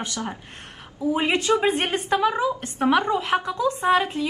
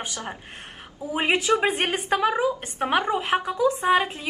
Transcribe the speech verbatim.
الشهر. واليوتيوبرز يلي استمروا استمروا وحققوا صارت